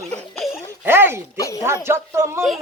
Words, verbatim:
এই দীঘা যত মন